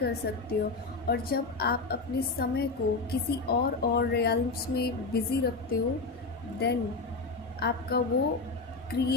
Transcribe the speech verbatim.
कर सकते हो। और जब आप अपने समय को किसी और और रियल्म्स में बिज़ी रखते हो, देन आपका वो क्रिएट